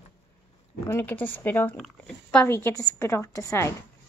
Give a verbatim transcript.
I'm gonna get the spit out. Buffy, get the spit off the side.